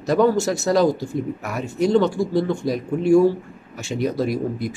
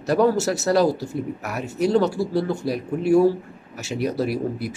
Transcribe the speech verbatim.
تابعوا مسلسلة والطفل بيبقى عارف ايه اللي مطلوب منه خلال كل يوم عشان يقدر يقوم بيه